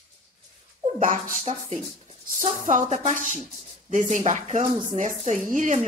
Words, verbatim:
O barco está feito, só falta partir. Desembarcamos nesta ilha, meu